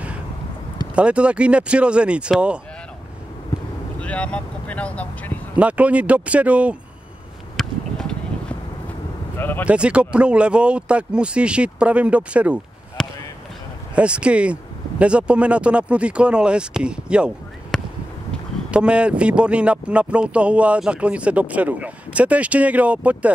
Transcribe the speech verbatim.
Ale je to takový nepřirozený, co? Je, no. Protože já mám kopy naučený zrovna. Naklonit dopředu. Teď si kopnou levou, tak musíš jít pravým dopředu. Hezky. Nezapomeň na to napnutý koleno, ale hezky. Jo. To je výborný nap, napnout nohu a naklonit se dopředu. Chcete ještě někdo? Pojďte.